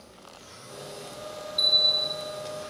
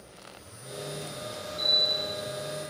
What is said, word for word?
(no speech)